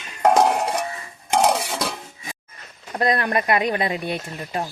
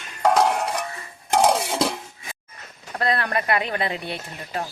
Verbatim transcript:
അപ്പോൾ നമ്മുടെ കറി ഇവിടെ റെഡി ആയിട്ടുണ്ട് കേട്ടോ.